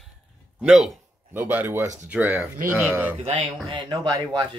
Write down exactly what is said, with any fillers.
No, nobody watched the draft. Me neither, because um, I ain't had nobody watching.